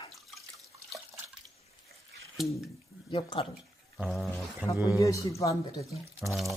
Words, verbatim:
음, 역할을 아, 방금 하고 열 시도 안 들어져. 아,